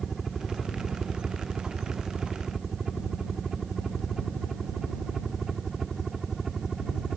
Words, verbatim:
(no speech)